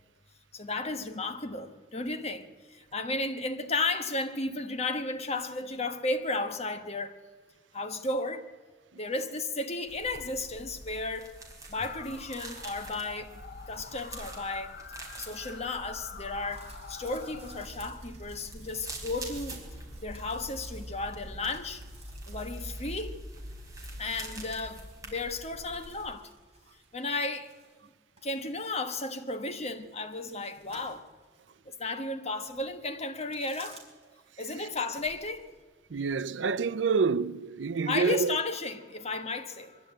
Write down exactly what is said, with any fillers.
So that is remarkable, don't you think? I mean, in, in the times when people do not even trust with a sheet of paper outside their house door, there is this city in existence where, by tradition or by customs or by social laws, there are storekeepers or shopkeepers who just go to their houses to enjoy their lunch worry free, and uh, their stores are unlocked. When I came to know of such a provision, I was like, wow, is that even possible in contemporary era? Isn't it fascinating? Yes, I think uh, in Highly India, astonishing, if I might say.